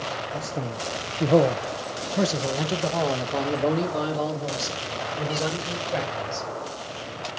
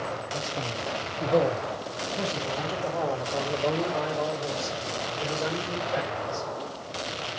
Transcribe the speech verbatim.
That's fine. Behold, Percival entered the hall upon the bony piebald horse, and his uncouth freckles.